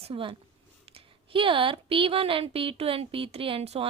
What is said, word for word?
one. Here P one and P two and P three and so on